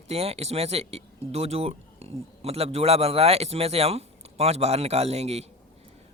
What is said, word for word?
हैं इसमें से दो जो मतलब जोड़ा बन रहा है, इसमें से हम पांच बाहर निकाल लेंगे।